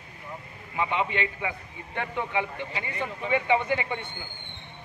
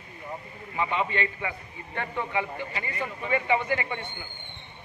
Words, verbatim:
మా బాబు eighth class, ఇద్దరితో కలిపితే కనీసం ట్వెల్వ్ థౌసండ్ ఎక్కువ తీసుకున్నాం.